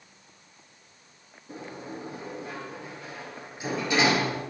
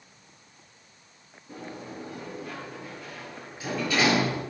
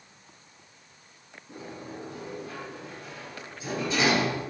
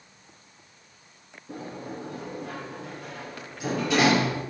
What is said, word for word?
(no speech)